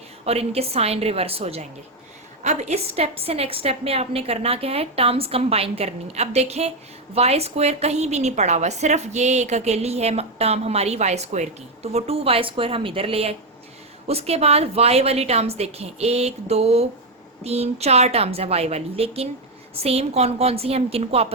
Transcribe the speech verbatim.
और इनके sign reverse हो जाएंगे। अब इस स्टेप से नेक्स्ट स्टेप में आपने करना क्या है, टर्म्स कंबाइन करनी। अब देखें वाई स्क्वायर कहीं भी नहीं पड़ा हुआ, सिर्फ ये एक अकेली है टर्म हमारी वाई स्क्वायर की, तो वो टू वाई स्क्वायर हम इधर ले आए। उसके बाद वाई वाली टर्म्स देखें, एक दो तीन चार टर्म्स है वाई वाली, लेकिन सेम कौन कौन सी हम किनको आपस